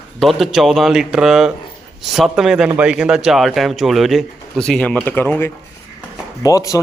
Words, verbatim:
ਦੁੱਧ ਚੌਦਾਂ ਲੀਟਰ ਸੱਤਵੇਂ ਦਿਨ ਬਾਈ ਕਹਿੰਦਾ ਚਾਰ ਟਾਈਮ ਚੋਲਿਓ ਜੇ ਤੁਸੀਂ ਹਿੰਮਤ ਕਰੋਗੇ। ਬਹੁਤ ਸੋਹਣਾ